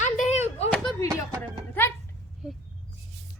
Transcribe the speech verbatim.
আন্ডে ওকে video করে বলে থাক